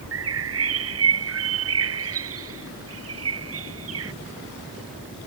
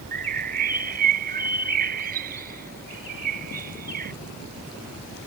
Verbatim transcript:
(no speech)